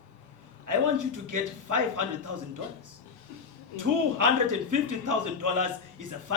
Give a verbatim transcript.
I want you to get five hundred thousand dollars. two hundred fifty thousand dollars is a